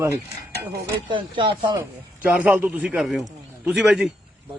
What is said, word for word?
ਹੋ ਗਏ ਤਿੰਨ ਚਾਰ ਸਾਲ ਹੋ ਗਏ। ਚਾਰ ਸਾਲ ਤੋਂ ਤੁਸੀਂ ਕਰ ਰਹੇ ਹੋ। ਤੁਸੀਂ ਬਾਈ ਜੀ?